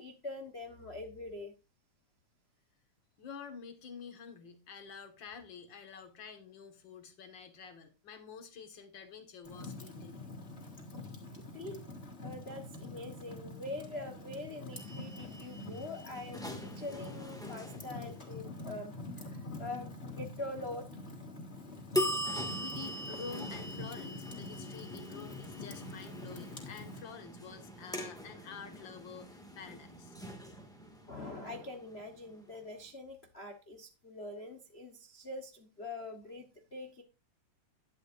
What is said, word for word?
eaten them every day. You're making me hungry. I love traveling. I love trying new foods when I travel. My most recent adventure was to Italy. Italy? Uh, that's amazing. Where, uh, where in Italy did you go? I am picturing pasta and uh, uh, get a lot. We did Rome and Florence. The history in Rome is just mind blowing, and Florence was uh, an art lover paradise. I can imagine the Russianic art is Florence is just uh, breathtaking.